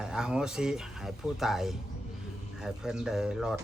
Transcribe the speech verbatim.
อโหสิให้ผู้ตายให้เพิ่นได้รอด